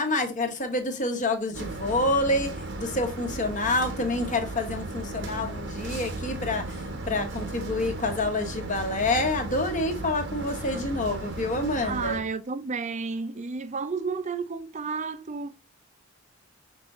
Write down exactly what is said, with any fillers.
mais, quero saber dos seus jogos de vôlei, do seu funcional, também quero fazer um funcional um dia aqui para para contribuir com as aulas de balé. Adorei falar com você de novo, viu, Amanda? Ah, eu também. E vamos mantendo contato.